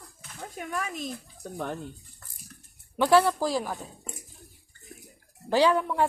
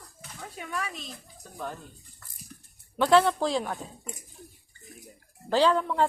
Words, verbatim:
Where's your money? Saan money? Magkano po yun, ate? Bayaran mo nga